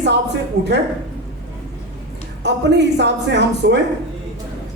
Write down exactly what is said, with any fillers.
हिसाब से उठे, अपने हिसाब से हम सोए,